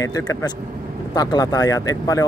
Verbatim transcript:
Tykkäät myös taklataan ja et paljon